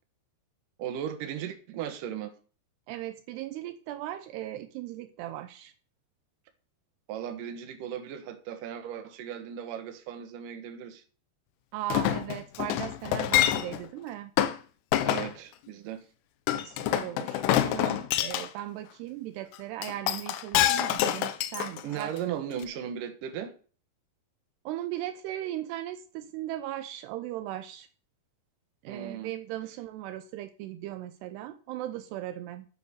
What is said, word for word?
Olur. Birincilik maçları mı? Evet, birincilik de var, e, ikincilik de var. Valla birincilik olabilir. Hatta Fenerbahçe geldiğinde Vargas falan izlemeye gidebiliriz. Aa evet, Vargas Fenerbahçe'deydi değil mi? Evet, bizde. Süper olur. Ee, ben bakayım biletlere ayarlamaya çalışayım. Sen, Nereden alınıyormuş onun biletleri? Onun biletleri internet sitesinde var, alıyorlar. Ee, hmm. Benim danışanım var, o sürekli gidiyor mesela. Ona da sorarım hem.